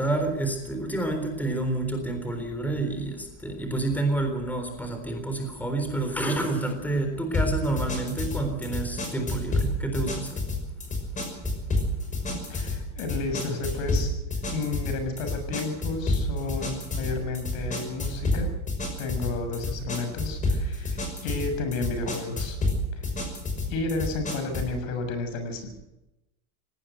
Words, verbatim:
Este, últimamente he tenido mucho tiempo libre y, este, y pues sí tengo algunos pasatiempos y hobbies, pero quería preguntarte, ¿tú qué haces normalmente cuando tienes tiempo libre? ¿Qué te gusta hacer? Listo, pues mira, mis pasatiempos son mayormente música, tengo dos instrumentos y también videojuegos. Y de vez en cuando también juego tenis de mesa.